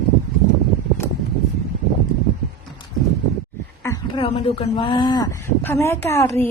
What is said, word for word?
อ่ะเรามาดูกันว่าพระแม่กาลี